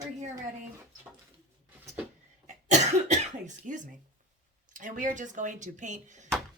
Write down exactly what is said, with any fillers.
We're here already. Excuse me. And we are just going to paint